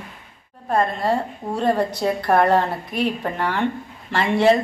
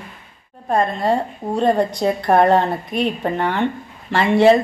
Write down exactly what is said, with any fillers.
இப்போ பாருங்கள், ஊற வச்ச காளானுக்கு இப்போ நான் மஞ்சள்